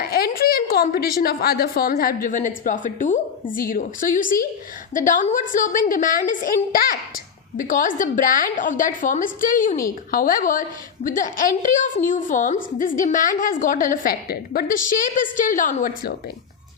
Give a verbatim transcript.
Entry and competition of other firms have driven its profit to zero. So you see, the downward sloping demand is intact because the brand of that firm is still unique. However, with the entry of new firms, this demand has gotten affected, but the shape is still downward sloping.